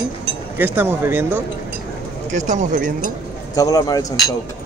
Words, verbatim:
¿Qué estamos bebiendo? ¿Qué estamos bebiendo? Double American Coke.